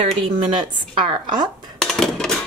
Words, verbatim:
thirty minutes are up